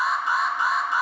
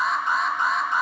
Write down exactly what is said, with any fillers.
(no speech)